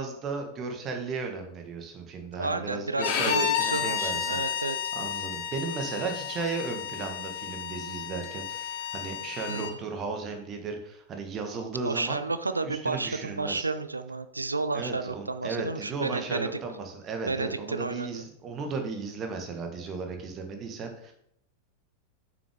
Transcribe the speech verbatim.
Biraz da görselliğe önem veriyorsun filmde. Hani Aynen, biraz biraz görsel daha zevkine şey güzel olsun. versen. Evet, evet. Anladım. Benim mesela hikaye ön planda film dizi izlerken. Hani Sherlock'tur, House M D'dir. Hani yazıldığı O zaman Sherlock'a da bir üstüne başla düşünülmez. başlayamayacağım ha. Dizi olan Evet, on, Sherlock'tan evet bahsediyorum. dizi Şu olan Bene- Benedict, Sherlock'tan bahsediyorum. Evet, evet. Onu Benedict'tir da bir vardı. iz, onu da bir izle mesela dizi olarak izlemediysen.